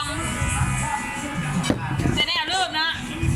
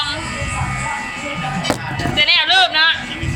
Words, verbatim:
จะแน่ลืมนะ